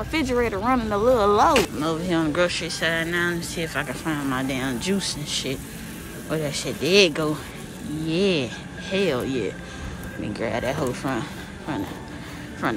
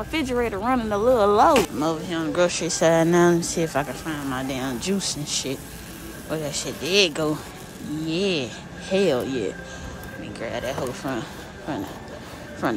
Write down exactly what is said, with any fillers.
Refrigerator running a little low. I'm over here on the grocery side now to see if I can find my damn juice and shit. Where that shit? There it go. Yeah. Hell yeah. Let me grab that hoe front front front